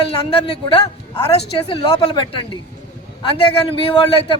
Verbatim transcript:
అందరినీ కూడా అరెస్ట్ చేసి లోపల పెట్టండి. అంతేగాని మీ వాళ్ళు అయితే